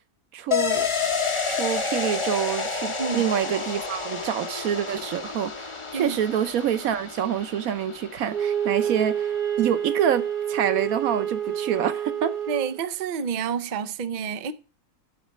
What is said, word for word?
出出霹雳州去另外一个地方找吃的时候，确实都是会上小红书上面去看哪一些有一个踩雷的话，我就不去了。对，但是你要小心诶，诶，